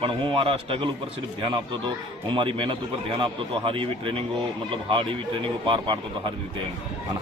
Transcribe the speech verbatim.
પણ હું મારા સ્ટ્રગલ ઉપર સિર્ફ ધ્યાન આપતો હતો, હું મારી મહેનત ઉપર ધ્યાન આપતો હતો, સારી એવી ટ્રેનિંગો મતલબ હાર્ડ એવી ટ્રેનિંગો પાર પાડતો હતો સારી રીતે. અને